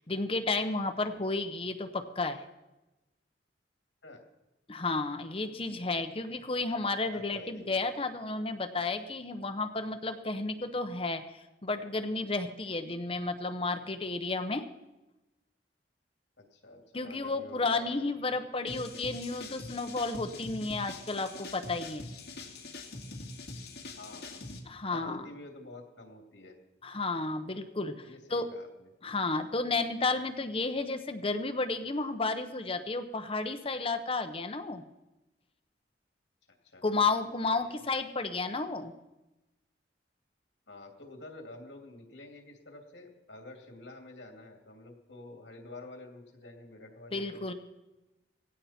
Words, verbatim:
दिन के टाइम वहां पर होएगी, ये तो पक्का है। हाँ ये चीज है, क्योंकि कोई हमारा अच्छा रिलेटिव अच्छा। गया था तो उन्होंने बताया कि वहां पर मतलब कहने को तो है, बट गर्मी रहती है दिन में, मतलब मार्केट एरिया में। अच्छा अच्छा, क्योंकि वो बढ़िया पुरानी बढ़िया। ही बर्फ पड़ी होती है, न्यू तो स्नोफॉल होती नहीं है आजकल, आपको पता ही है। हाँ हाँ, होती भी हाँ। है तो बहुत कम होती है। हाँ बिल्कुल। ये तो सही कहा आपने। हाँ, तो नैनीताल में तो ये है, जैसे गर्मी बढ़ेगी वहां बारिश हो जाती है, वो पहाड़ी सा इलाका आ गया ना वो। अच्छा अच्छा अच्छा। कुमाऊं कुमाऊं की साइड पड़ गया ना वो। हाँ तो उधर हम लोग निकलेंगे किस तरफ से? अगर शिमला हमें जाना है तो हम लोग तो हरिद्वार वाले रूट से जाएंगे, मेरठ वाले से। बिल्कुल।